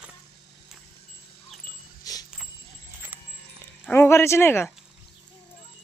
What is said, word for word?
अंघोळ करायची नाही का?